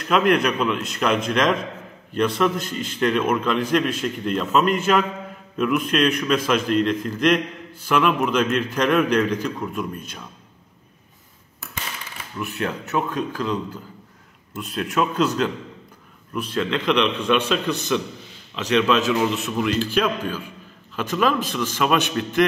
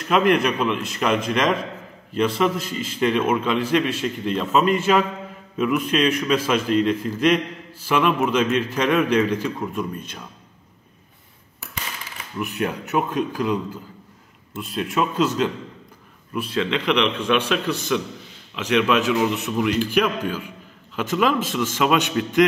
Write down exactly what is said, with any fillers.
çıkamayacak olan işgalciler yasa dışı işleri organize bir şekilde yapamayacak ve Rusya'ya şu mesaj da iletildi: sana burada bir terör devleti kurdurmayacağım. Rusya çok kırıldı. Rusya çok kızgın. Rusya ne kadar kızarsa kızsın. Azerbaycan ordusu bunu ilk yapmıyor. Hatırlar mısınız? Savaş bitti.